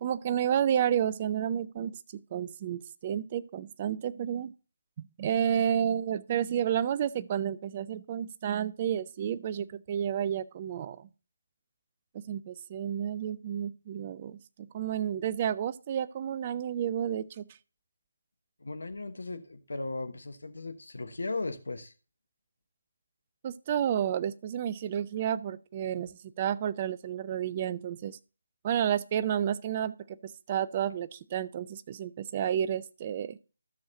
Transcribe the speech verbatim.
Como que no iba a diario, o sea, no era muy consi- consistente, constante, perdón. Eh, pero si hablamos desde cuando empecé a ser constante y así, pues yo creo que lleva ya como, pues empecé en mayo, junio, julio, agosto, como en, desde agosto ya como un año llevo, de hecho. Como un año antes de, pero ¿empezaste antes de tu cirugía o después? Justo después de mi cirugía porque necesitaba fortalecer la rodilla, entonces, bueno, las piernas más que nada porque pues estaba toda flaquita, entonces pues empecé a ir este